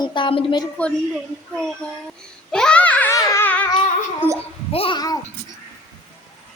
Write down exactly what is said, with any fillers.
ตามมันจะไหมทุกคนหลงโผล่มา